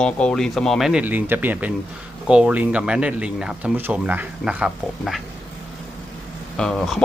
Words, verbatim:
โกลิง small magnet ring จะเปลี่ยนเป็นโกลิงกับ magnet ring นะครับท่านผู้ชมนะนะครับผมนะเออ